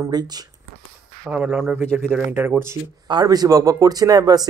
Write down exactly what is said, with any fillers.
Bridge. আমরা London ব্রিজের ভিতরে এন্টার করছি। আর বেশি বকবক করছি না, এবার